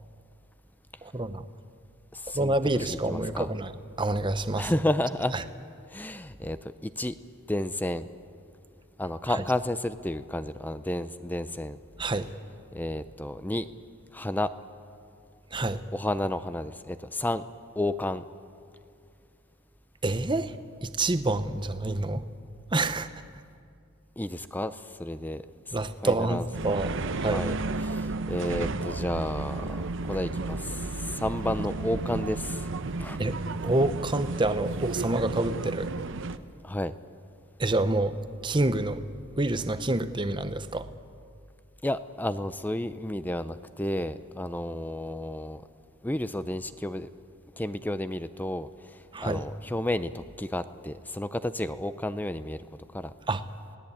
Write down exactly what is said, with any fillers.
コロナコロナビールしか思い浮かばない。あ、お願いしますえっといち伝染、あのか、はい、感染するっていう感じの、あの伝伝染、はい、えっとに花、はい、お花の花です。えっとさん王冠。えー、いちばんじゃないのいいですか、それでラストアンサー。はい、えー、っとじゃあ答えいきます。さんばんの王冠です。え、王冠ってあの王様がかぶってる。はい。え、じゃあもうキングのウイルスのキングって意味なんですか？いや、あのそういう意味ではなくて、あのー、ウイルスを電子顕微鏡で見ると、はい、あの表面に突起があって、その形が王冠のように見えることから、あ、